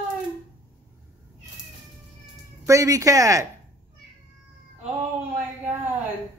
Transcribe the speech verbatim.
Baby cat. Oh my God.